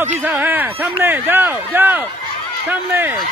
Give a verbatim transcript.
Officer, হ্যাঁ সামনে যাও যাও সামনে।